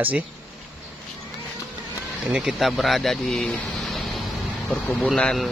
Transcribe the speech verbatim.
Sih, ini kita berada di perkebunan